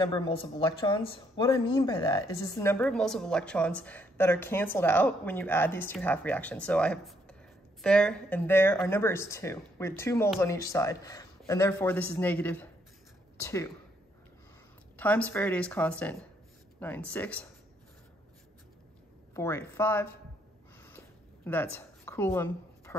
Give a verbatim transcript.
number of moles of electrons. What I mean by that is it's the number of moles of electrons that are canceled out when you add these two half reactions. So I have there and there, our number is two. We have two moles on each side, and therefore this is negative two times Faraday's constant, nine six four eight five. That's Coulomb